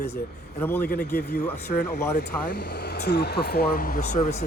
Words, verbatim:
visit, and I'm only going to give you a certain allotted time to perform your services